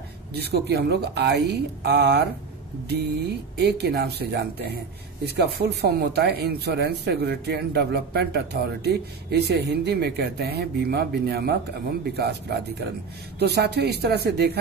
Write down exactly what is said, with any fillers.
जिसको कि हम लोग आई आर डी ए के नाम से जानते हैं। इसका फुल फॉर्म होता है insurance regulatory and development authority. इसे हिंदी में कहते हैं बीमा विनियामक एवं विकास प्राधिकरण। तो साथियों, इस तरह से देखा